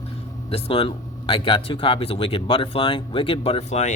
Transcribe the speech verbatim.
This one, I got two copies of Wicked Butterfly. Wicked Butterfly